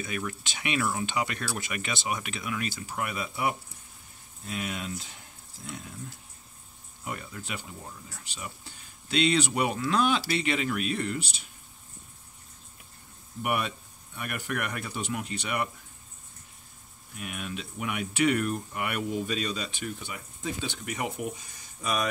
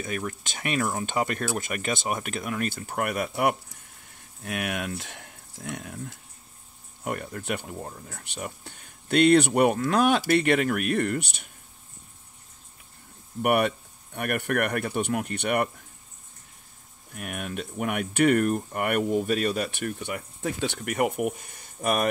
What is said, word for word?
a retainer on top of here, which I guess I'll have to get underneath and pry that up. And then, oh yeah, there's definitely water in there. So these will not be getting reused, but I got to figure out how to get those monkeys out. And when I do, I will video that too, because I think this could be helpful. Uh,